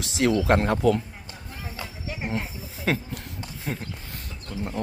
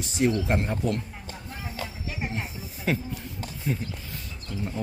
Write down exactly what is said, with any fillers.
ซิวกันครับผม